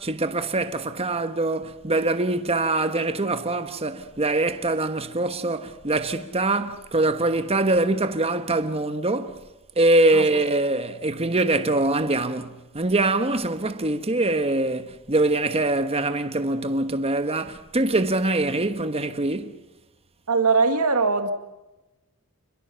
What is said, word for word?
città perfetta, fa caldo, bella vita, addirittura Forbes l'ha eletta l'anno scorso la città con la qualità della vita più alta al mondo e, e quindi ho detto andiamo. Andiamo, siamo partiti e devo dire che è veramente molto molto bella. Tu in che zona eri quando eri qui? Allora, io ero